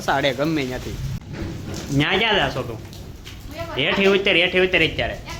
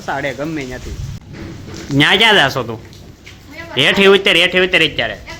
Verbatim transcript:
સાડે ગમે ત્યાંથી. ન્યા ક્યાં જાશો તું? હેઠી ઉતર હેઠી ઉતર અત્યારે